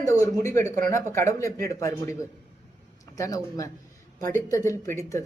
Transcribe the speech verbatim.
இந்த ஒரு முடிவு எடுக்கிறோன்னா அப்போ கடவுள் எப்படி எடுப்பார் முடிவு? தானே உண்மை. படித்ததில் பிடித்தது